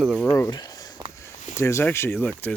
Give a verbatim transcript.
the road. There's actually, look, there's